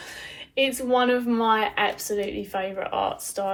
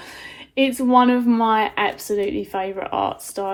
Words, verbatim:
It's one of my absolutely favourite art styles.